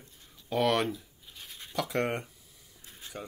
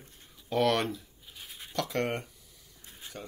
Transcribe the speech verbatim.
on Pucker.